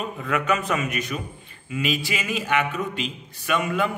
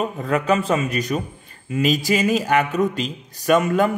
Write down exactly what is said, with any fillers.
રકમ સમજીશું। નીચેની આકૃતિ સમલંબ